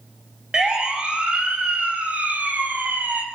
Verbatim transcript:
(no speech)